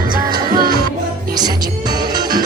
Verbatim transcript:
You said you